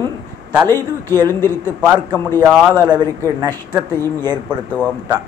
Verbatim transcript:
தலை தூக்கி எழுந்திரித்து பார்க்க முடியாத அளவிற்கு நஷ்டத்தையும் ஏற்படுத்துவோம்ட்டான்.